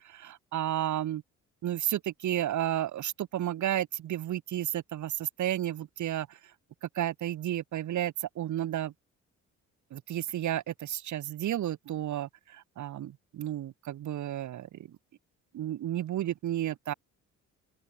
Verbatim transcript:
Ам, ну и всё-таки, а, что помогает тебе выйти из этого состояния? Вот у тя какая-то идея появляется: "О, надо вот если я это сейчас сделаю, то, ам, ну, как бы, э, н не будет мне та"